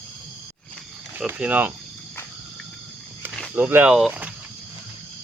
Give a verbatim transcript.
รถพี่น้องลบแล้ว